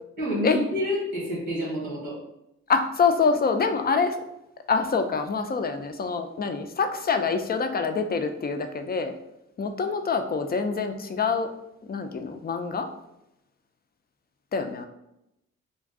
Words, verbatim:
でも似てるって設定じゃん、もともと。あ、そうそうそう。でもあれ、あ、そうか。まあそうだよね。その何、作者が一緒だから出てるっていうだけで、もともとはこう全然違う、なんていうの、漫画だよね。